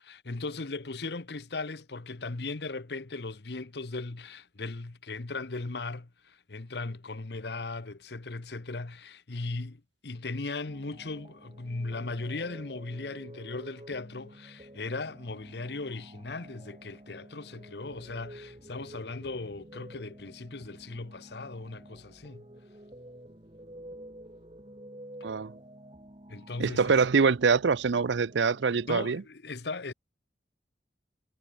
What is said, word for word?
Entonces le pusieron cristales porque también de repente los vientos del, del, que entran del mar entran con humedad, etcétera, etcétera, y, y tenían mucho, la mayoría del mobiliario interior del teatro era mobiliario original desde que el teatro se creó, o sea, estamos hablando creo que de principios del siglo pasado, una cosa así. Wow. Entonces, ¿está operativo el teatro? ¿Hacen obras de teatro allí no, todavía? Está,